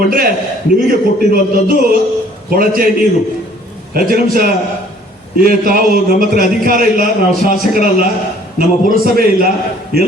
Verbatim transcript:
ಅಂದ್ರೆ ನಿಮಗೆ ಕೊಟ್ಟಿರುವಂತದ್ದು ಕೊಳಚೆ ನೀರು. ಹೆಚ್ಚು ನಿಮಿಷ ತಾವು ನಮ್ಮ ಹತ್ರ ಅಧಿಕಾರ ಇಲ್ಲ, ನಾವು ಶಾಸಕರಲ್ಲ, ನಮ್ಮ ಪುರಸಭೆ ಇಲ್ಲ.